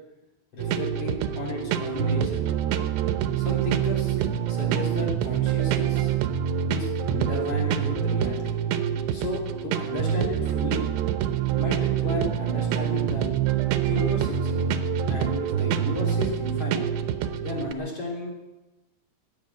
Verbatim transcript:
reflecting on its own nature. Some thinkers suggest that consciousness is intertwined with reality. So, to understand it fully might require understanding the universe itself. And if the universe is infinite, then understanding